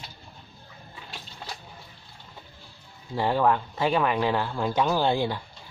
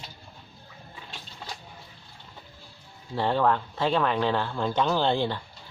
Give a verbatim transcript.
Nè các bạn thấy cái màn này nè, màn trắng là gì nè,